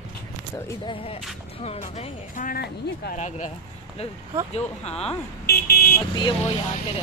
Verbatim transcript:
तो इधर है थाना है, थाना नहीं है, कारागृह। हाँ? जो हाँ मतलब वो यहाँ के